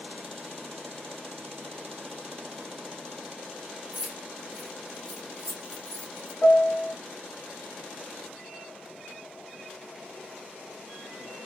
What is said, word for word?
(no speech)